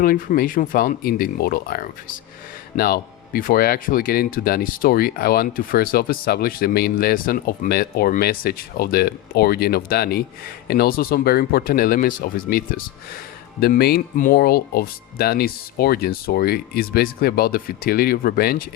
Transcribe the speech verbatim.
information found in the model Iron Fist. Now, before I actually get into Danny's story, I want to first off establish the main lesson of me or message of the origin of Danny, and also some very important elements of his mythos. The main moral of Danny's origin story is basically about the futility of revenge